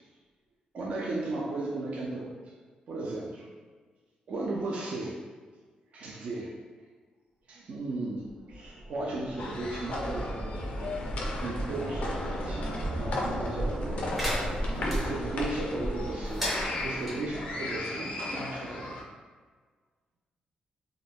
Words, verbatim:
Quando é que entra uma coisa e quando é que entra outra? Por exemplo, quando você vê um ótimo sorvete maravilhoso, um bom sorvete, uma coisa você deixa para outra pessoa, você deixa para outra pessoa,